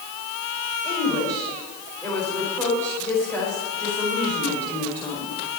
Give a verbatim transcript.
English. There was reproach, disgust, disillusionment in her tone.